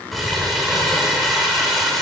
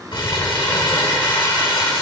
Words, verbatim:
(no speech)